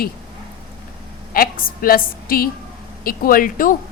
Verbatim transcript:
x plus T equal to